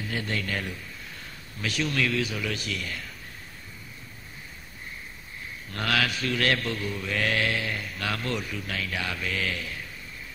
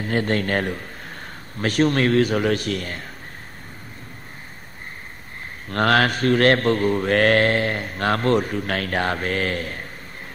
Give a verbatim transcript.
နှစ်သိမ့်တယ်လို့မရှုမိဘူးဆိုလို့ရှိရင်ငါလှူတဲ့ပုဂ္ဂိုလ်ပဲငါမို့လှူနိုင်တာပဲ